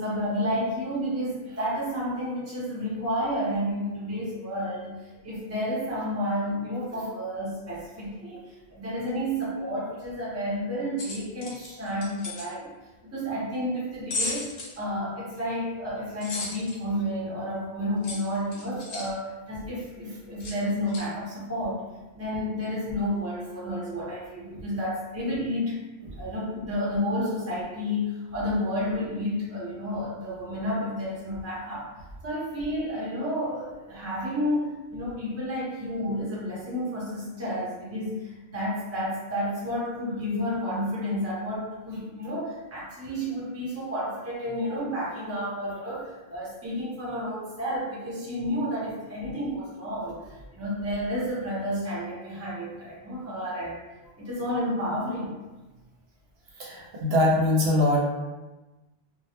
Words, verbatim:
a brother like you, because that is something which is required. I mean, in today's world, if there is someone, you know, for girls specifically, if there is any support which is available, they can shine bright. Because at the end of the day, uh, it's like uh, it's like a weak woman or a woman who cannot, you know, uh, just if, if if there is no backup support, then there is no world for her. Is what I feel, because that's they will eat. You know, the the whole society or the world will eat, uh, you know, the women up if there is no backup. So I feel, uh, you know, having, you know, people like you is a blessing for sisters, because that's that's that's what could give her confidence. That what could, you know, actually she would be so confident in, you know, backing up or, you know, uh, speaking for her own self, because she knew that if anything goes wrong, you know, there is a brother standing behind, you know, her, and it is all empowering. That means a lot